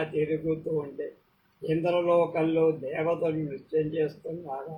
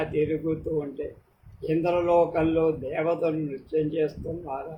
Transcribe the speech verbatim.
తిరుగుతూ ఉంటే ఇంద్రలోకంలో దేవతలు నృత్యం చేస్తున్నారా?